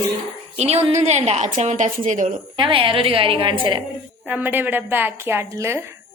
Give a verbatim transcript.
ഇനി ഒന്നും ചെയ്യണ്ട, അച്ഛൻ മുത്താച്ചൻ ചെയ്തോളൂ. ഞാൻ വേറൊരു കാര്യം കാണിച്ചു തരാം. നമ്മുടെ ഇവിടെ ബാക്ക് യാർഡില്